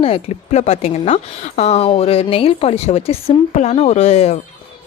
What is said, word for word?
கிளிப்பில் பார்த்திங்கன்னா ஒரு நெயில் பாலிஷை வச்சு சிம்பிளான ஒரு